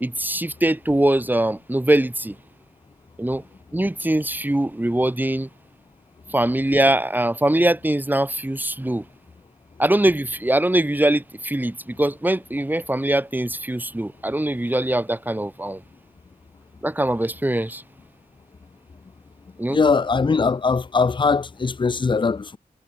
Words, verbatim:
it shifted towards um, novelty. You know, new things feel rewarding. Familiar, uh, familiar things now feel slow. I don't know if you, f- I don't know if you usually feel it because when when familiar things feel slow, I don't know if you usually have that kind of um, that kind of experience. You know, Yeah, I mean, I've, I've, I've had experiences like that before.